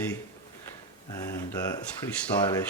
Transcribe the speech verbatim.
and uh, it's pretty stylish.